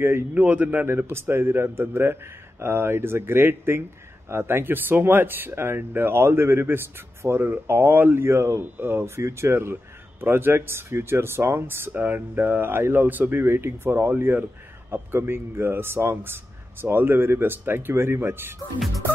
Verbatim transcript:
ಇನ್ನೂ ಅದನ್ನು ನೆನಪಿಸ್ತಾ ಇದ್ದೀರಾ ಅಂತಂದರೆ it is a great thing. Thank you so much and all the very best for all your future projects, future songs, and uh, I'll also be waiting for all your upcoming uh, songs. So all the very best. Thank you very much.